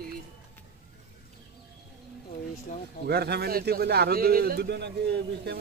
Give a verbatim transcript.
ঘর ফ্যামিলি বলে আরো দুটো নাকি